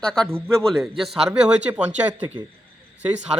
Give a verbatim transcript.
টাকা ঢুকবে বলে যে সার্ভে হয়েছে পঞ্চায়েত থেকে, সেই সার্ভে